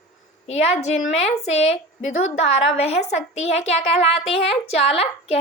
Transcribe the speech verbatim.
या जिनमें से विद्युत धारा बह सकती है क्या कहलाते हैं? चालक